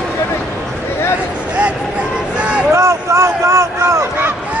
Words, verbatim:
Go, go, go, go!